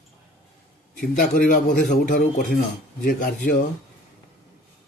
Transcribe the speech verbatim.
चिंता करिबा बोधे सबुठारु कठिन जे कार्य